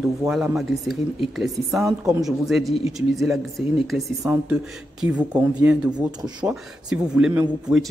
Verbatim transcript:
de voilà ma glycérine éclaircissante. Comme je vous ai dit, utilisez la glycérine éclaircissante qui vous convient de votre choix. Si vous voulez même, vous pouvez utiliser